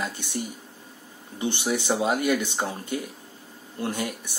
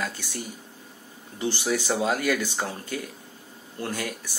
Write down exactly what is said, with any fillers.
किसी दूसरे सवाल या डिस्काउंट के उन्हें